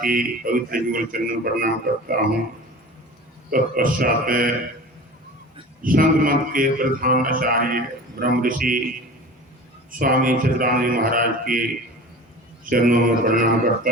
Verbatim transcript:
की पवित्र युगल चरण प्रणाम करता हूँ। तत्पश्चात संत मत के प्रधान आचार्य ब्रह्म ऋषि स्वामी चित्रानंद महाराज के चरणों में प्रणाम करता